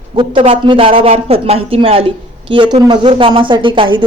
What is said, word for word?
गुप्त बातमीदारामार्फत माहिती मिळाली की येथून मजूर कामासाठी काही